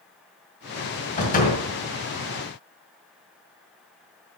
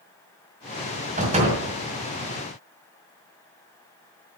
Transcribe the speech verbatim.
(no speech)